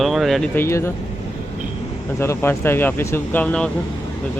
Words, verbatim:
બરાબર રેડી થઈ ગયો છો. ચાલો ફાસ્ટ આવી આપણી શુભકામનાઓ છે.